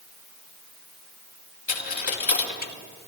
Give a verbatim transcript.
(no speech)